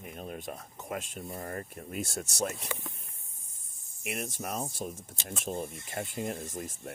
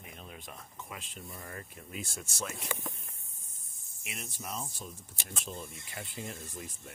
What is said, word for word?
You know, there's a question mark. At least it's like in its mouth, so the potential of you catching it is at least there.